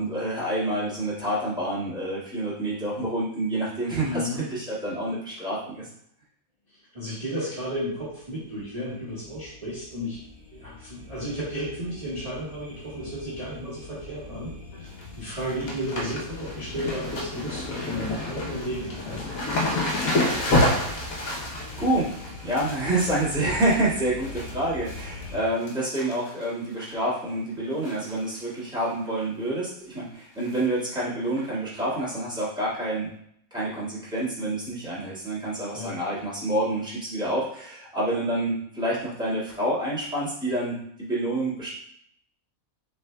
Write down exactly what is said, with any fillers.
äh, einmal so eine Tatanbahn, äh, vierhundert Meter umrunden, je nachdem, was für dich halt dann auch eine Bestrafung ist. Also ich gehe das gerade im Kopf mit durch, während du das aussprichst, und ich habe also ich hab direkt für mich die Entscheidung getroffen, das hört sich gar nicht mal so verkehrt an. Die Frage, die ich mir über Sinnvoll auf die Stelle habe, ist, musst du in der Nachhaltigkeit? Uh, ja, das ist eine sehr, sehr gute Frage. Ähm, deswegen auch ähm, die Bestrafung und die Belohnung. Also wenn du es wirklich haben wollen würdest, ich meine, wenn, wenn du jetzt keine Belohnung, keine Bestrafung hast, dann hast du auch gar kein, keine Konsequenzen, wenn du es nicht einhältst. Und dann kannst du einfach sagen, ah, ich mach's morgen und schieb's wieder auf. Aber wenn du dann vielleicht noch deine Frau einspannst, die dann die Belohnung